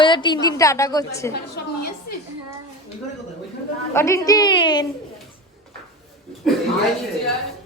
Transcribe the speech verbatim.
Tintin tata করছে। Tintin